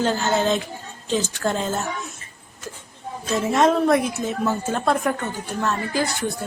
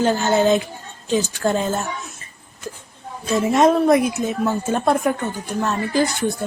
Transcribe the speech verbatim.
घालायला टेस्ट करायला. त्याने घालून बघितले, मग त्याला परफेक्ट होतं, तर मग आम्ही तेच चूज